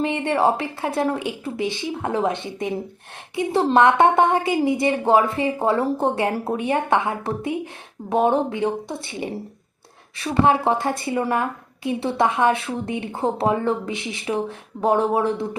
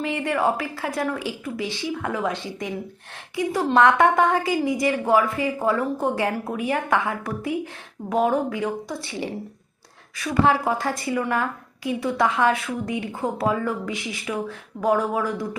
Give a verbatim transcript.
মেয়েদের অপেক্ষা যেন একটু বেশি ভালোবাসিতেন, কিন্তু মাতা তাহাকে নিজের গর্ভের কলঙ্ক জ্ঞান করিয়া তাহার প্রতি বড় বিরক্ত ছিলেন। শুভার কথা ছিল না, কিন্তু তাহার সুদীর্ঘ পল্লব বিশিষ্ট বড় বড় দুটো